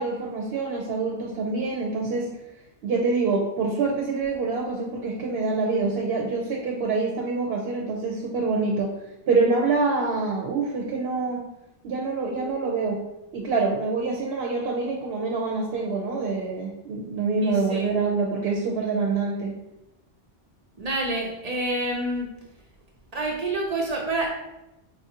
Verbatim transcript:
información, los adultos también, entonces, ya te digo, por suerte sí me he vinculado a vocación porque es que me da la vida, o sea, ya, yo sé que por ahí está mi vocación, entonces es súper bonito, pero el habla, uff, es que no, ya no lo, ya no lo veo, y claro, me voy haciendo mayor también y como menos ganas tengo, ¿no? De lo mismo Y de volver a sí. hablar porque es súper demandante. Dale. em, ay, qué loco eso. Para,